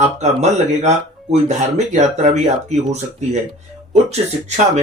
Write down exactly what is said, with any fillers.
आपका मन लगेगा। कोई धार्मिक यात्रा भी आपकी हो सकती है। उच्च शिक्षा में